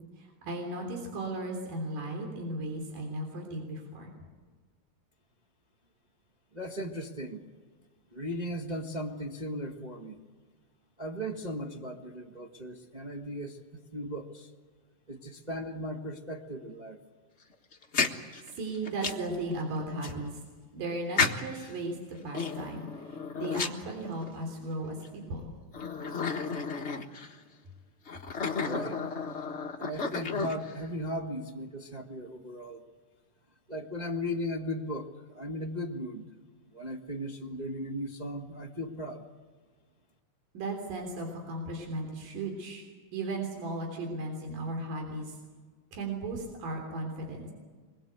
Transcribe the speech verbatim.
I notice colors and light in ways I never did before. That's interesting. Reading has done something similar for me. I've learned so much about different cultures and ideas through books. It's expanded my perspective in life. See, that's the thing about hobbies. They're not just ways to pass time, they actually help us grow as people. Right. I think hob- having hobbies make us happier overall. Like when I'm reading a good book, I'm in a good mood. When I finish learning a new song, I feel proud. That sense of accomplishment is huge. Even small achievements in our hobbies can boost our confidence.